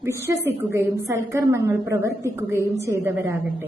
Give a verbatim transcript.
വിശ്വസിക്കുകയും സൽക്കർമ്മങ്ങൾ പ്രവർത്തിക്കുകയും ചെയ്തവരാകട്ടെ.